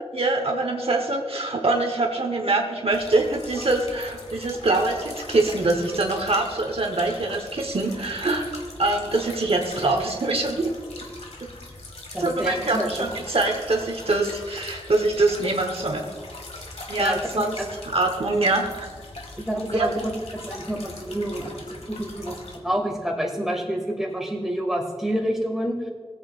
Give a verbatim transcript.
Hier auf einem Sessel und ich habe schon gemerkt, ich möchte dieses, dieses blaue Sitzkissen, das ich da noch habe, so also ein weicheres Kissen, äh, da sitze ich jetzt drauf. Das habe ich schon, das habe ich glaube ich schon gezeigt, dass ich das, dass ich das nehmen soll. Ja, das sonst Atmung, ja. Ich glaube, ja, das ist einfach was, was brauche ich gerade, weil zum Beispiel, es gibt ja verschiedene Yoga-Stilrichtungen.